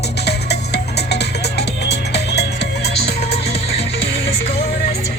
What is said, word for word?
(no speech)